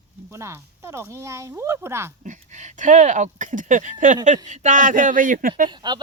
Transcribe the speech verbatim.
พุ่นน่ะตาดอกใหญ่ๆหู้ยพุ่นน่ะเธอเอาเธอเธอตาเธอไปอยู่เอา